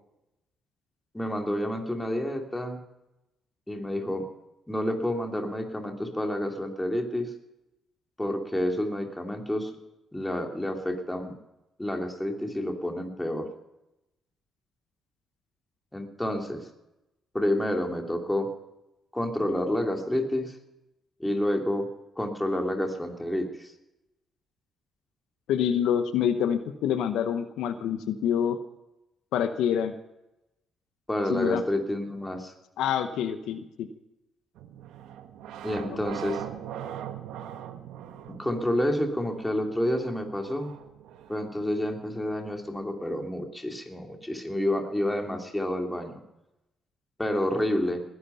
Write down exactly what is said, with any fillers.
Me mandó obviamente una dieta y me dijo, no le puedo mandar medicamentos para la gastroenteritis porque esos medicamentos le, le afectan la gastritis y lo ponen peor. Entonces, primero me tocó controlar la gastritis y luego controlar la gastroenteritis. Pero ¿y los medicamentos que le mandaron como al principio, para qué eran? Para la Segura. gastritis nomás. Ah, ok, ok, sí. Y entonces controlé eso y como que al otro día se me pasó, pero entonces ya empecé daño de estómago, pero muchísimo, muchísimo. Iba, iba demasiado al baño, pero horrible.